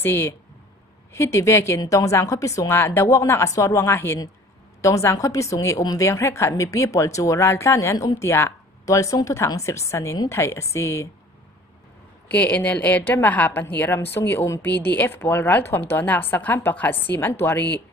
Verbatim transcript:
si hiti vekin tongjang khopi sunga dawak nak aswarwanga hin tongjang khopi sungi umveng rekha mi people chu raltlan an umtia tol sung thu thang sir sanin thai asi K N L A drama ha panhiram sungi um P D F pol ral thom to nak sakham pakhat sim an tuari